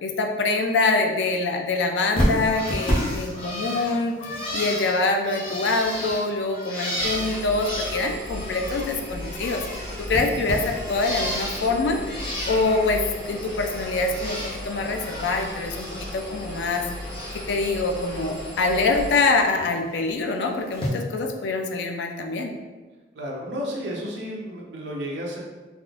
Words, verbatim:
esta prenda de, de, la, de la banda que, que en común, y el llevarlo en tu auto, luego comer juntos, porque eran completos desconocidos. ¿Tú crees que hubieras actuado de la misma forma? O pues tu personalidad es como un poquito más reservada, pero es un poquito como más, ¿qué te digo? Como alerta al peligro, ¿no? Porque muchas cosas pudieron salir mal también. Claro, no, sí, eso sí lo llegué a hacer,